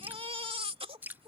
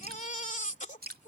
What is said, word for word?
(no speech)